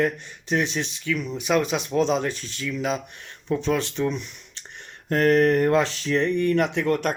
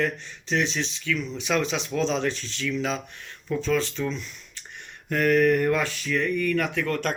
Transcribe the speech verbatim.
Teraz jest z kim cały czas woda leci zimna, po prostu yy, właśnie i na tego tak